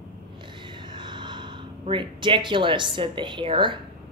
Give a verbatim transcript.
"Ridiculous," said the hare.